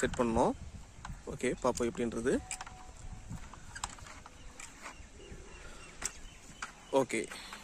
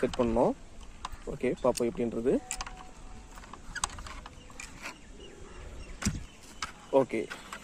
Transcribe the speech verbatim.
Set பண்ணோம். Okay, பார்ப்போம் எப்படின்றது. Okay,